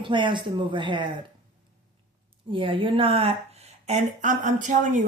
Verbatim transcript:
plans to move ahead. Yeah, you're not. And I'm, I'm telling you,